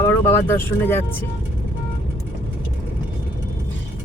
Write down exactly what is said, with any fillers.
আবারও বাবার দর্শনে যাচ্ছি।